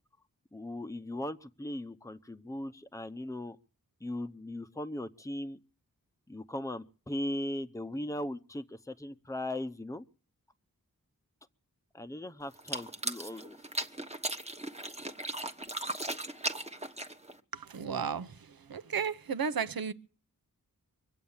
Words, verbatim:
who- if you want to play, you contribute, and you know you you form your team. You come and pay. The winner will take a certain prize. You know, I didn't have time to do all this. Wow. Okay, that's actually